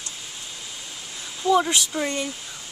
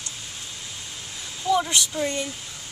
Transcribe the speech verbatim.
water spraying